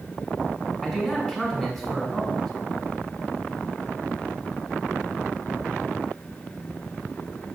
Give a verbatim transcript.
I do not countenance for a moment